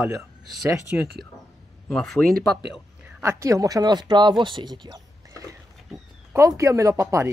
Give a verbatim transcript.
Olha, ó, certinho aqui, ó. Uma folhinha de papel. Aqui eu vou mostrar um negócio pra vocês aqui, ó. Qual que é o melhor para parede?